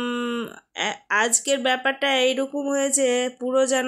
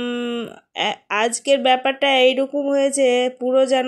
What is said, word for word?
আজকের ব্যাপারটা এইরকম হয়েছে পুরো যেন